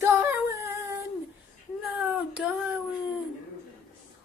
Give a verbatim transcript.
Darwin! No, Darwin!